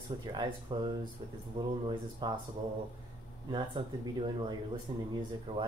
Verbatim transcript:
with your eyes closed with as little noise as possible. Not something to be doing while you're listening to music or watching